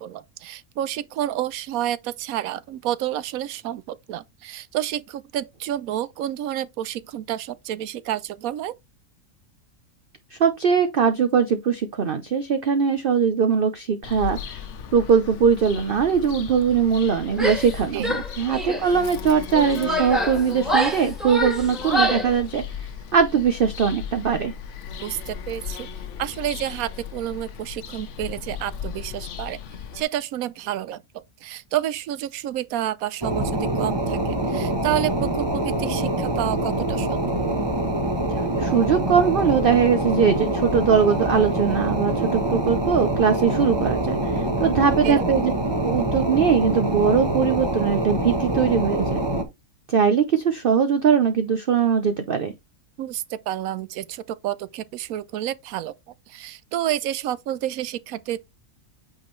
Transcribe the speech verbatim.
গুরুত্বপূর্ণ। প্রশিক্ষণ ও সহায়তা ছাড়া বদল আসলে সম্ভব না। তো শিক্ষকদের জন্য কোন ধরনের প্রশিক্ষণটা সবচেয়ে বেশি কার্যকর হয়? সবচেয়ে কার্যকর যে প্রশিক্ষণ আছে সেখানে সহযোগিতামূলক শিক্ষা, প্রকল্প পরিচালনা আর এই যে উদ্ভাবনী মূল্যায়ন এগুলো শেখানো হয়। হাতে কলমে চর্চা আর এই যে সহকর্মীদের সঙ্গে পরিকল্পনা করলে দেখা যায় যে আত্মবিশ্বাসটা অনেকটা বাড়ে। বুঝতে পেরেছি। আসলে এই যে হাতে কলমে প্রশিক্ষণ পেলে যে আত্মবিশ্বাস বাড়ে, সেটা শুনে ভালো লাগলো। তবে সুযোগ সুবিধা বা সময় যদি কম থাকে, তাহলে প্রকল্প ভিত্তিক শিক্ষা পাওয়া কতটা সম্ভব? সুযোগ কম হলেও দেখা গেছে যে এই যে ছোট দলগত আলোচনা বা ছোট প্রকল্প ক্লাসে শুরু করা যায়। তো ধাপে ওকে। ধাপে এই যে উদ্যোগ নিয়ে কিন্তু বড় পরিবর্তনের একটা ভিত্তি তৈরি হয়ে যায়। চাইলে কিছু সহজ উদাহরণও কিন্তু শোনানো যেতে পারে। বুঝতে পারলাম যে ছোট পদক্ষেপে শুরু করলে ভালো হয়। তো এই যে সফল দেশের শিক্ষার্থী